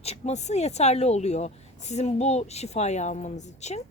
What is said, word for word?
çıkması yeterli oluyor sizin bu şifayı almanız için.